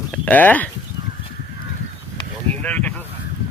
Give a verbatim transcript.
ഏ